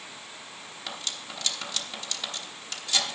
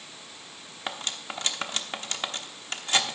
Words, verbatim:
(no speech)